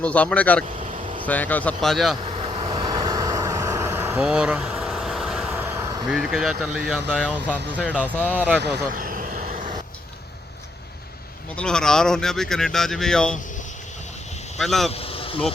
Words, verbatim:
ਨੂੰ ਸਾਹਮਣੇ ਕਰ ਸਾਈਕਲ ਸੱਪਾ ਜਿਹਾ ਹੋਰ ਬੀਜ ਕੇ ਜਾ ਚੱਲੀ ਜਾਂਦਾ ਆ। ਉਹ ਸੰਦ ਸਹੇੜਾ ਸਾਰਾ ਕੁਛ ਮਤਲਬ ਹੈਰਾਨ ਹੁੰਦੇ ਆ ਵੀ ਕੈਨੇਡਾ ਜਿਵੇਂ ਆ ਪਹਿਲਾਂ